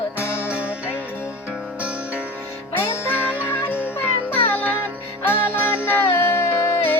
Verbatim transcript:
Mentalan, mentalan, alan